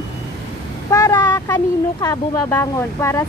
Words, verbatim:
Para kanino ka bumabangon? Para